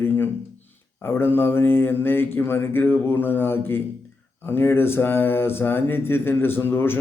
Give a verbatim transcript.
കഴിഞ്ഞു. അവിടുന്ന് അവനെ എന്നേക്കും അനുഗ്രഹപൂർണനാക്കി. അങ്ങയുടെ സാ സാന്നിധ്യത്തിൻ്റെ സന്തോഷം